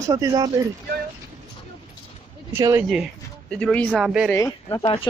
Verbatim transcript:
Jsou ty záběry. Takže lidi, ty druhý záběry natáčel